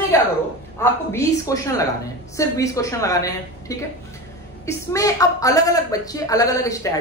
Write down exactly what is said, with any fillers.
क्या करो, आपको बीस क्वेश्चन लगाने हैं, सिर्फ बीस क्वेश्चन लगाने हैं, ठीक है। इसमें अब अलग अलग बच्चे अलग अलग स्ट्रैटेजी